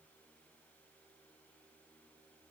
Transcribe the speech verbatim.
(no speech)